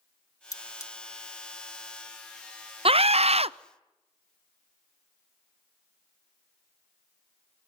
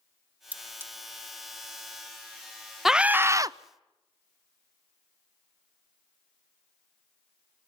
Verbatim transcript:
Ah!